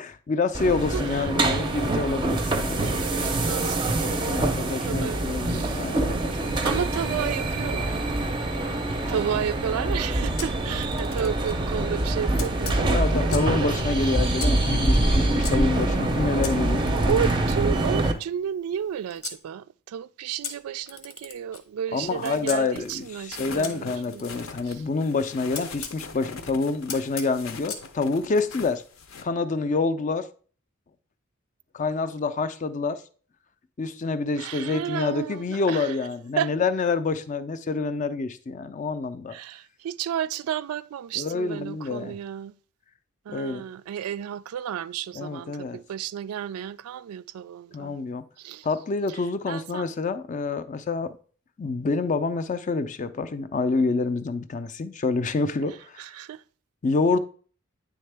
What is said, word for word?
Biraz şey olursun yani. Ama tavuğa yapıyorlar. Tavuğa yapıyorlar ya. Tavuk konuda bir şey yok. Zaten tavuğun başına geliyor değil mi? Pişmiş tavuğun başına. O cümle niye öyle acaba? Tavuk pişince başına ne geliyor? Böyle ama şeyler geldiği için mi acaba? Şeyden kaynaklanıyor. Hani bunun başına gelen pişmiş baş, tavuğun başına gelmiyor diyor. Tavuğu kestiler. Kanadını yoldular. Kaynar suda haşladılar. Üstüne bir de işte zeytinyağı döküp yiyorlar yani. Ne, neler neler başına, ne serüvenler geçti yani o anlamda. Hiç o açıdan bakmamıştım öyle ben o konuya. Ha, e, e, haklılarmış o zaman evet, tabii. Evet. Başına gelmeyen kalmıyor tavuğunda. Kalmıyor. Tatlıyla tuzlu konusunda sen... mesela e, mesela benim babam mesela şöyle bir şey yapar. Yani aile üyelerimizden bir tanesi şöyle bir şey yapıyor. Yoğurt